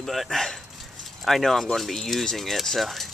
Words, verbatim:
but I know I'm going to be using it, so